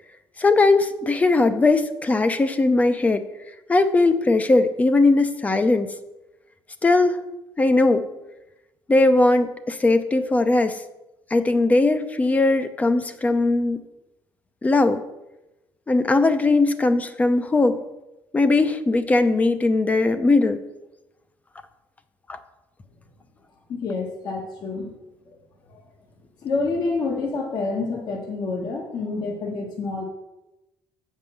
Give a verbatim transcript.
Sometimes their advice clashes in my head. I feel pressure even in a silence. Still, I know they want safety for us. I think their fear comes from love and our dreams comes from hope. Maybe we can meet in the middle. Yes, that's true. Slowly we notice our parents are getting older and they forget small